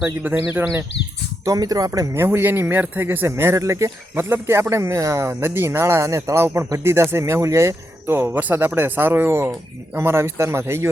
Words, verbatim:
માતાજી બધા મિત્રોને. તો મિત્રો આપણે મેહુલિયાની મેર થઈ ગઈ છે. મેર એટલે કે મતલબ કે આપણે નદી નાળા અને તળાવ પણ ભરી દીધા છે મેહુલિયાએ. તો વરસાદ આપણે સારો એવો અમારા વિસ્તારમાં થઈ ગયો.